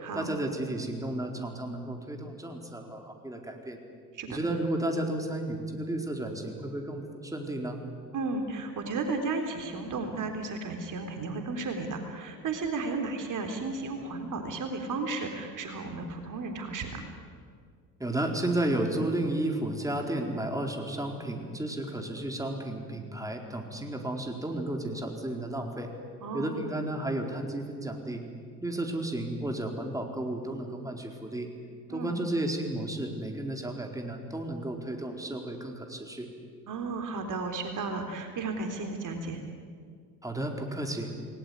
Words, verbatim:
大家的集体行动呢，常常能够推动政策和行业的改变。是的。你觉得如果大家都参与，这个绿色转型会不会更顺利呢？嗯，我觉得大家一起行动，那绿色转型肯定会更顺利的。那现在还有哪些啊新兴环保的消费方式适合我们普通人尝试的？有的，现在有租赁衣服、家电、买二手商品、支持可持续商品品牌等新的方式，都能够减少资源的浪费。有的哦，平台呢还有摊积分奖励、绿色出行或者环保购物都能够换取福利。多关注这嗯，些新模式，每个人的小改变呢都能够推动社会更可持续。哦，好的，我学到了，非常感谢你的讲解。好的，不客气。